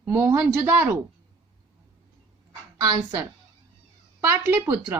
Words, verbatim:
Mohenjodaro. Answer Pataliputra.